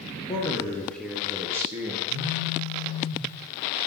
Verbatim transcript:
Formerly appeared with Experian.